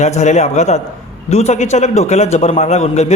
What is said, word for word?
या झालेल्या अपघातात दुचाकी चालक डोक्याला जबर मार लागून गंभीर